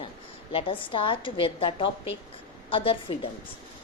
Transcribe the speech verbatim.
Let us start with the topic other freedoms.